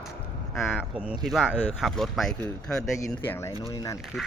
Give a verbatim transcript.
อ่าผมคิดว่าเออขับรถไปคือถ้าได้ยินเสียงอะไรนู่นนี่นั่นคือ